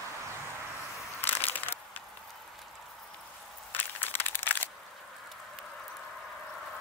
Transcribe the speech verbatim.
(no speech)